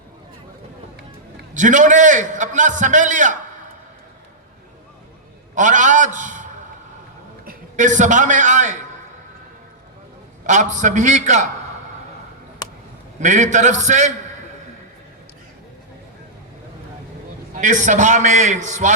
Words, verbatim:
जिन्होंने अपना समय लिया और आज इस सभा में आए, आप सभी का मेरी तरफ से इस सभा में स्वागत।